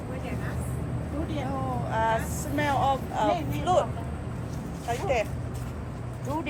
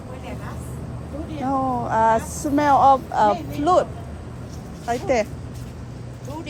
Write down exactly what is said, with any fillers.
No, uh, smell of uh, fruit. Right there.